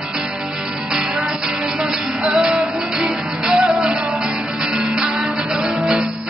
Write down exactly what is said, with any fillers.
(no speech)